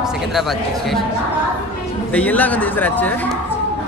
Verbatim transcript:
సికింద్రాబాద్కి station దెయ్యంలాగా ఉంది sir వచ్చే